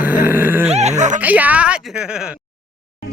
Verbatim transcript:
Kaya!